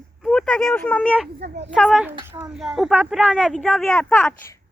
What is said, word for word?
Buty już mam je całe upaprane, widzowie, patrz.